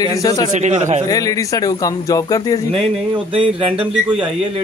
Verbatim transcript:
Ladies ਸਾਡੇ ਕੋਲ ਕੰਮ ਜੌਬ ਕਰਦੀ ਹੈ ਜੀ? ਨਹੀਂ ਨਹੀਂ, ਉਦਾਂ ਹੀ ਰੈਂਡਮਲੀ ਕੋਈ ਆਈ ਹੈ।